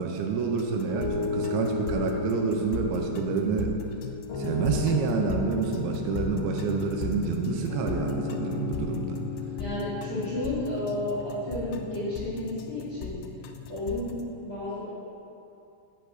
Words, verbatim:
Başarılı olursan eğer çok kıskanç bir karakter olursun ve başkalarını sevmezsin yani, anlıyor musun? Başkalarının başarıları senin canını sıkar yani zaten bu durumda. Yani çocuğun atıyorum gelişebilmesi için onun bazı